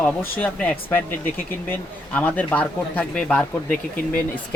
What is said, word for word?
অবশ্যই আপনি expire date দেখে কিনবেন। আমাদের বারকোড থাকবে, বারকোড দেখে কিনবেন।